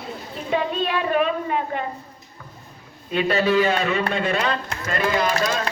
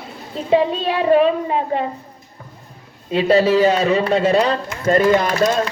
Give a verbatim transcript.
ಇಟಲಿಯ ರೋಮ್ ನಗರ. ಇಟಲಿಯ ರೋಮ್ ನಗರ ಸರಿಯಾದ